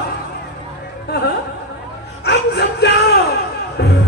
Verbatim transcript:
Uh-huh. I'm some dog.